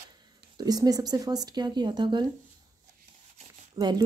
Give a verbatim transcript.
तो इसमें सबसे फर्स्ट क्या किया था कल, वैल्यू